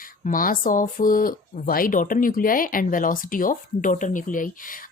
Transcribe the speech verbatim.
mass of uh, y daughter nuclei and velocity of daughter nuclei.